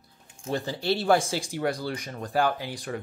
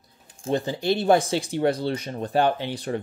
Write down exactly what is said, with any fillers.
with an eighty by sixty resolution without any sort of